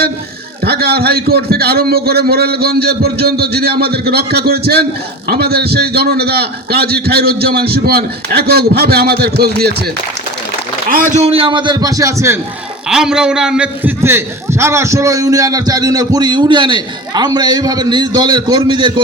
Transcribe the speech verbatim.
ঢাকার হাইকোর্ট থেকে আরম্ভ করে মোরেলগঞ্জের পর্যন্ত যিনি আমাদেরকে রক্ষা করেছেন, আমাদের সেই জননেতা কাজী খায়রুজ্জামান শিপন এককভাবে আমাদের খোঁজ নিয়েছে। আজও উনি আমাদের পাশে আছেন। আমরা ওনার নেতৃত্বে সারা ষোলো ইউনিয়ন আর চার ইউনিয়ন পুরো ইউনিয়নে আমরা এইভাবে নিজ দলের কর্মীদের